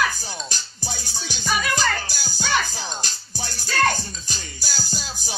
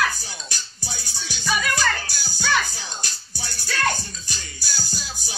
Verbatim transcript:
Other way. Brush.